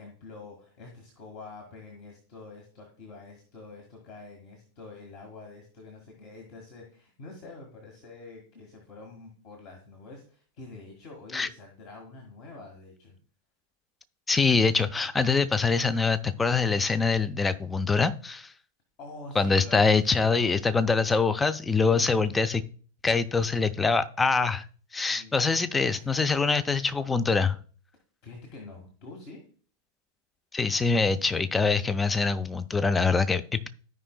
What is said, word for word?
ejemplo, esta escoba pega en esto, esto activa esto, esto cae en esto, el agua de esto, que no sé qué. Entonces, no sé, me parece que se fueron por las nubes. Y de hecho, oye, saldrá una nueva, de hecho. Sí, de hecho, antes de pasar esa nueva, ¿te acuerdas de la escena del- de la acupuntura? Oh, Cuando sí, está claro. echado y está contra las agujas y luego se voltea, se cae y todo se le clava. ¡Ah! No sé si te, no sé si alguna vez te has hecho acupuntura. Fíjate que no. ¿Tú sí? Sí, sí me he hecho y cada vez que me hacen acupuntura, la verdad que ep-